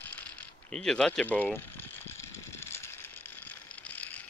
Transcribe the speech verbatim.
Ide za tebou.